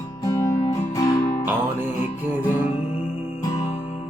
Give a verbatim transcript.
অনেক দিন